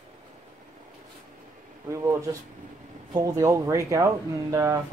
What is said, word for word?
we will just pull the old rake out and uh,